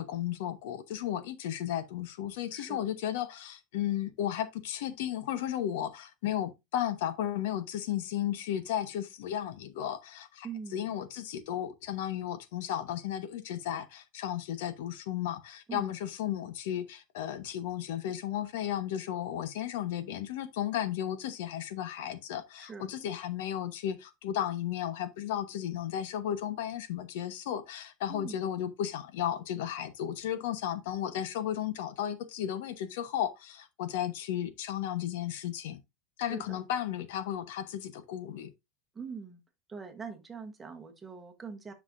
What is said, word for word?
工作过，就是我一直是在读书，所以其实是。我就觉得，嗯，我还不确定，或者说是我没有办法，或者没有自信心去再去抚养一个孩子，嗯。因为我自己都相当于我从小到现在就一直在上学，在读书嘛，要么嗯。是父母去呃提供学费、生活费，要么就是我我先生这边，就是总感觉我自己还是个孩子，我是。自己还没有去独当一面，我还不知道自己能在社会中扮演什么角色，然后我觉嗯。得我就不想要这个孩子，我其实更想等我在社会中找到一个自己的位置之后，我再去商量这件事情。但是是的。可能伴侣他会有他自己的顾虑。嗯，对，那你这样讲我就更加